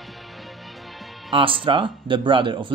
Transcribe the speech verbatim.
Astra, the brother of